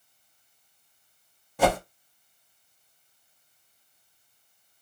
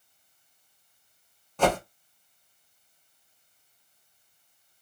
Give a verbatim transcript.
(no speech)